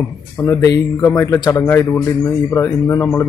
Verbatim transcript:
ഒന്ന് ദൈവികമായിട്ടുള്ള ചടങ്ങായതുകൊണ്ട് ഇന്ന് ഈ ഇന്ന് നമ്മൾ